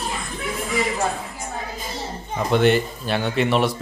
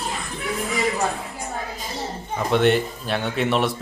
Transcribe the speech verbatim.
അപ്പോൾ ഇത് ഞങ്ങൾക്ക് ഇന്നുള്ള